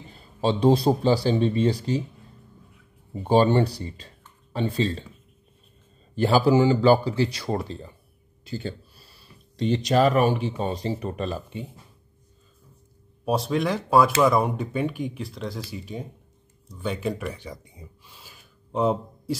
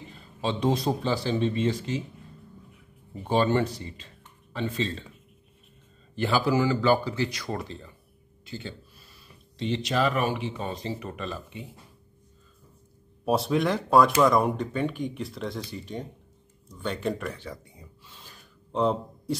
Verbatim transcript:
और दो सौ plus M B B S की गवर्नमेंट सीट अनफिल्ड यहाँ पर उन्होंने ब्लॉक करके छोड़ दिया। ठीक है, तो ये चार राउंड की काउंसलिंग टोटल आपकी पॉसिबल है। पांचवा राउंड डिपेंड कि किस तरह से सीटें वैकेंट रह जाती हैं। इस